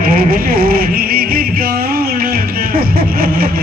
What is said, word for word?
ಕಾಣದ